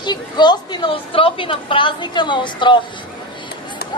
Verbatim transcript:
Гости на Остров и на празника на Остров.